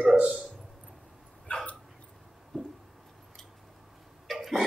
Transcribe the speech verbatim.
stress.